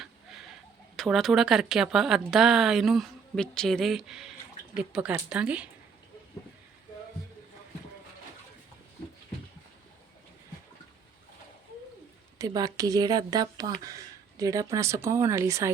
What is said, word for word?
ਥੋੜਾ ਥੋੜਾ ਕਰਕੇ ਆਪਾਂ ਅੱਧਾ ਇਹਨੂੰ ਵਿੱਚ ਇਹਦੇ ਡਿਪ ਕਰ ਦਾਂਗੇ। ਤੇ ਬਾਕੀ ਜਿਹੜਾ ਅੱਧਾ ਆਪਾਂ ਜਿਹੜਾ ਆਪਣਾ ਸੁਕਾਉਣ ਵਾਲੀ ਸਾਈਡ